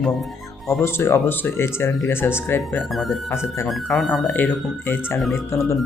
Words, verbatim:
এবং অবশ্যই অবশ্যই এই চ্যানেলটিকে সাবস্ক্রাইব করে আমাদের পাশে থাকুন, কারণ আমরা এরকম এই চ্যানেলে নিত্য নতুন